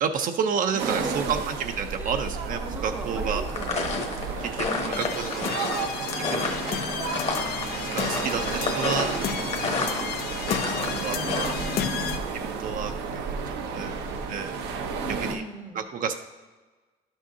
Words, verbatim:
やっぱそこのあれですかね、相関関係みたいなってやっぱあるんですよね。学校が、学校とか行くのに、好きだった人が、リモートワークで、逆に学校が